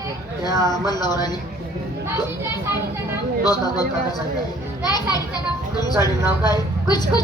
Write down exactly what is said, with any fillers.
त्या मल्हावरांनी दोता दोता कसा काय? तुम साडी नाव काय? कुछ कुछ